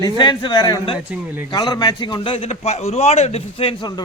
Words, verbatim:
Designs വേറെ ഉണ്ട്, colour matching ഉണ്ട്, ഇതിന്റെ ഒരുപാട് ഡിസൈൻസ് ഉണ്ട്.